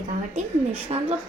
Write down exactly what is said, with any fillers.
కాబట్టి మిశ్రమంలో